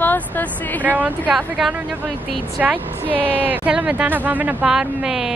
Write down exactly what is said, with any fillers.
Απόσταση. Πραγματικά θα κάνω μια βολτίτσα και θέλω μετά να πάμε να πάρουμε